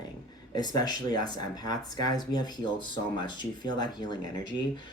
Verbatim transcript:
Especially us empaths, guys, we have healed so much. Do you feel that healing energy?